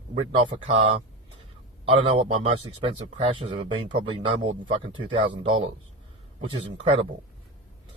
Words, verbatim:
written off a car. I don't know what my most expensive crash has ever been, probably no more than fucking two thousand dollars, which is incredible.